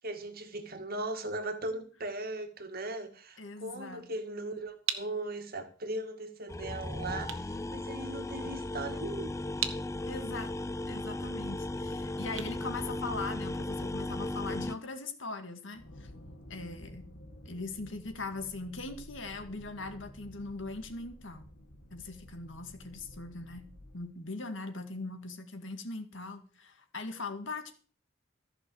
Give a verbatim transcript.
que a gente fica, nossa, estava tão perto, né? Como que Exato. ele não jogou essa prenda desse anel lá? Mas aí não teve história nenhuma. Exato, exatamente. E aí ele começa a falar, né? O professor começava a falar de outras histórias, né? É, ele simplificava assim, quem que é o bilionário batendo num doente mental? Aí você fica, nossa, que absurdo, né? Um bilionário batendo numa pessoa que é doente mental. Aí ele fala, o Batman.